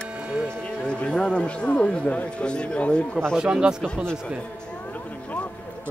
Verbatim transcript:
Evet. Beni aramıştın da o yüzden. Arayıp kapattım. Şu an gaz kapalı ıskaya.